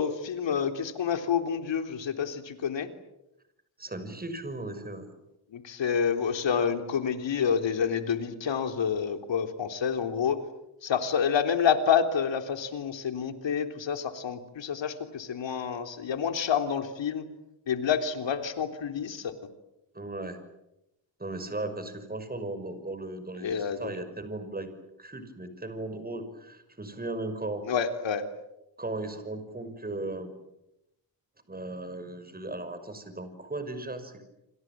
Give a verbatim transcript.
au film euh, Qu'est-ce qu'on a fait au bon Dieu? Je sais pas si tu connais. Ça me dit quelque chose en effet. Ouais. Donc c'est bon, c'est une comédie euh, des années deux mille quinze, euh, quoi, française en gros. Ça ressemble, la même la patte, euh, la façon dont c'est monté, tout ça, ça ressemble plus à ça. Je trouve que c'est moins, c'est- il y a moins de charme dans le film. Les blagues sont vachement plus lisses. Ouais. Non mais c'est vrai parce que franchement dans, dans, dans le, dans les Et euh, histoires il y a tellement de blagues cultes mais tellement drôles. Je me souviens même quand, ouais, ouais. quand ils se rendent compte que... euh, je- alors attends c'est dans quoi déjà? C'est